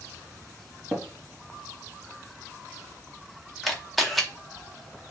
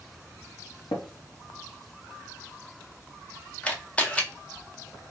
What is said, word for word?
(no speech)